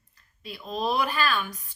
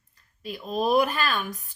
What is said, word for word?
The old hound